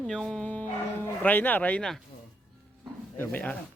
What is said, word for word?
Yung Rhina, Rhina. Oh. May,